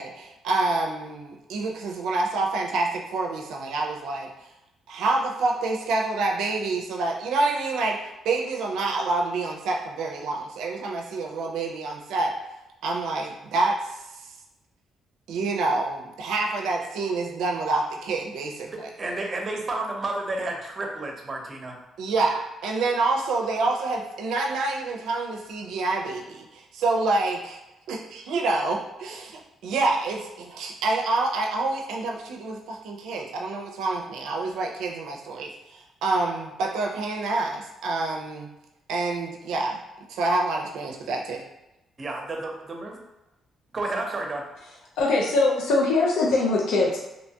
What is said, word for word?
Um, even because when I saw Fantastic Four recently, I was like, how the fuck they schedule that baby so that, you know what I mean? Like, babies are not allowed to be on set for very long. So every time I see a real baby on set, I'm like, that's, you know, half of that scene is done without the kid, basically. And they and they found a mother that had triplets, Martina. Yeah, and then also, they also had, not, not even counting the C G I baby. So, like, you know, yeah, it's, I, I always end up shooting with fucking kids. I don't know what's wrong with me. I always write kids in my stories. Um, but they're a pain in the ass. Um, and yeah, so I have a lot of experience with that too. Yeah, the, the, the, go ahead, I'm sorry, Dawn. Okay, so, so here's the thing with kids.